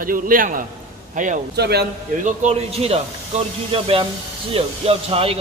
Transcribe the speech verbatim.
它就亮了。还有这边有一个过滤器的，过滤器这边是有要插一个。